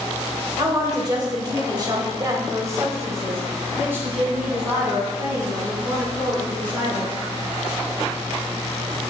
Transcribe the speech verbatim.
I want to just continue shelf death those substances, which to give me desire of playing them with one accord with recital.